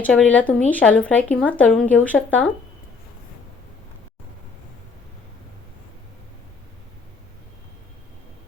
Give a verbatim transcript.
याच्या वेळेला तुम्ही शॅलो फ्राय किंवा तळून घेऊ शकता।